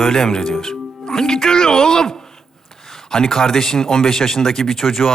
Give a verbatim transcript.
Öyle emrediyor. Hangi köle oğlum? Hani kardeşin on beş yaşındaki bir çocuğu